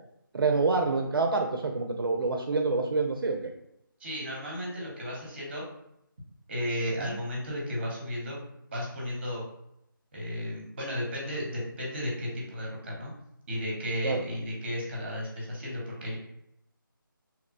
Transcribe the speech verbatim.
renovarlo en cada parte? O sea, como que te lo, lo vas subiendo, lo vas subiendo así, ¿o qué? Sí, normalmente lo que vas haciendo eh, al momento de que vas subiendo, vas poniendo, eh, bueno, depende, depende de qué tipo de roca, ¿no? Y de qué, Claro. y de qué escalada estés haciendo, porque hay